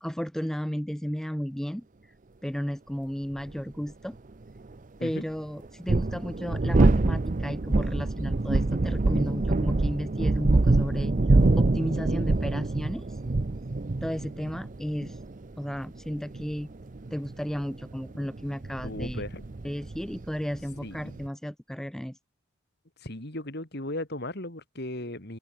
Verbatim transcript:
Afortunadamente se me da muy bien, pero no es como mi mayor gusto. Ujú. Pero si te gusta mucho la matemática y cómo relacionar todo esto, te recomiendo mucho como que investigues un poco sobre optimización de operaciones. Todo ese tema es, o sea, siento que te gustaría mucho como con lo que me acabas de, Súper. de decir y podrías Sí. enfocar demasiado tu carrera en eso. Sí, yo creo que voy a tomarlo porque mi